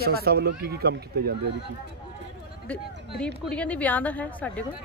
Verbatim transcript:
ਸੰਸਥਾ ਵੱਲੋਂ ਕੀ ਕੀ ਕੰਮ ਕੀਤੇ ਜਾਂਦੇ ਆ ਜੀ? ਕੀ ਗਰੀਬ ਕੁੜੀਆਂ ਦੇ ਵਿਆਹ ਦਾ ਹੈ ਸਾਡੇ ਕੋਲ।